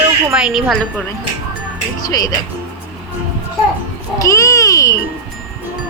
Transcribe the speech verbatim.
ঘুমায়নি ভালো করে, দেখছো? এই দেখো কি